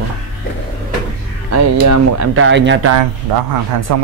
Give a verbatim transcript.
Đây, một em trai Nha Trang đã hoàn thành xong